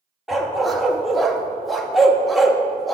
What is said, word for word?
(no speech)